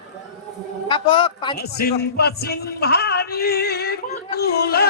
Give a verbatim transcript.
Kapok, pasin-pasin hari